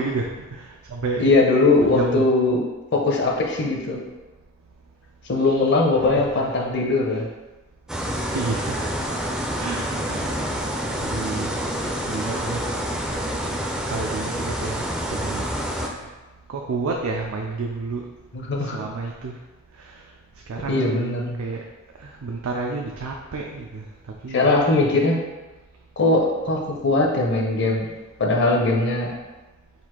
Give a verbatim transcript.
gitu sampai iya dulu waktu fokus Apex sih gitu sebelum menang gue banyak pantang tidur kan kok kuat ya main game dulu selama itu sekarang iya bener kayak bentar aja udah capek gitu tapi sekarang aku mikirnya kok kok aku kuat ya main game padahal gamenya